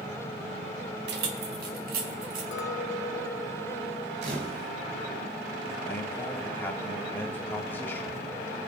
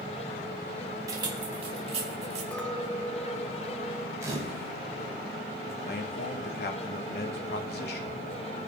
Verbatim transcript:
Thankful the captain of Ben's proposition.